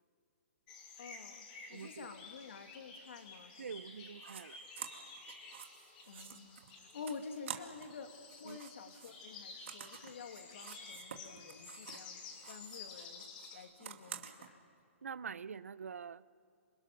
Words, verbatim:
哦，你是想为哪种菜吗？对，我们是种菜了。哦，我之前看的那个末日小说里还说，就是要伪装成那种人质一样，不然会有人来进攻。那买一点那个